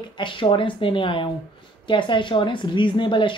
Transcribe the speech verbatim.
Assurance देने आया हूँ। कैसा एश्योरेंस? रीजनेबल